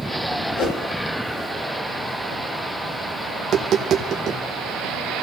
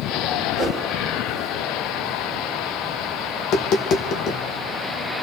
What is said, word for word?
(no speech)